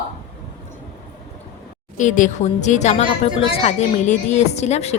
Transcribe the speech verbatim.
এই দেখুন যে জামা কাপড়গুলো ছাদে মেলে দিয়ে এসেছিলাম সে